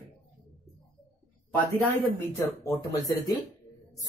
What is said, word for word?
പതിനായിരം മീറ്റർ ഓട്ട മത്സരത്തിൽ